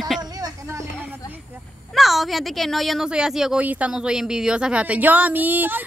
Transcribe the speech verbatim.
No, fíjate que no, yo no soy así egoísta, no soy envidiosa, fíjate. Yo a mí,